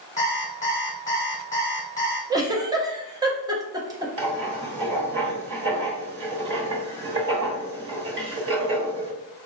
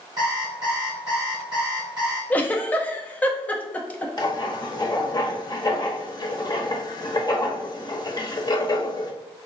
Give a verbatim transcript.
(no speech)